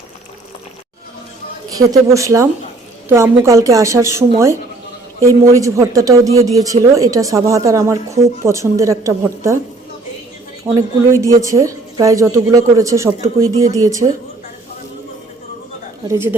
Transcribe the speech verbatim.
খেতে বসলাম। তো আম্মু কালকে আসার সময় এই মরিচ ভর্তাটাও দিয়ে দিয়েছিল। এটা সাবাহাত আর আমার খুব পছন্দের একটা ভর্তা, অনেকগুলোই দিয়েছে, প্রায় যতগুলো করেছে সবটুকুই দিয়ে দিয়েছে। আর এই যে